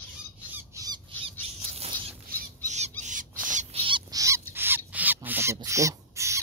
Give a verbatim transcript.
Mantap ya bosku.